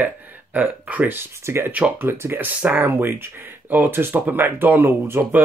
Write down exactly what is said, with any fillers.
get uh, crisps, to get a chocolate, to get a sandwich, or to stop at McDonald's or Burger